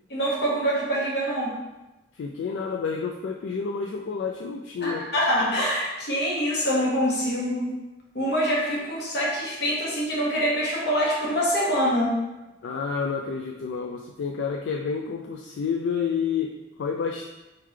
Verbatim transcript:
E não ficou com dor de barriga, não? Fiquei nada, a barriga ficou pedindo mais chocolate e não tinha. Que isso, eu não consigo. Uma eu já fico satisfeita assim de não querer ver chocolate por uma semana. Ah, eu não acredito não. Você tem cara que é bem compulsiva e rói bastante.